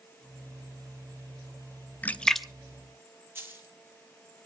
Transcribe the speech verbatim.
(no speech)